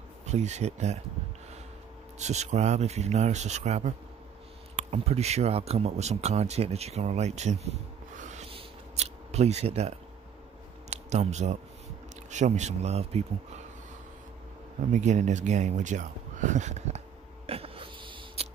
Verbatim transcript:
please hit that subscribe if you're not a subscriber. I'm pretty sure I'll come up with some content that you can relate to. Please hit that thumbs up. Show me some love, people. Let me get in this game with y'all.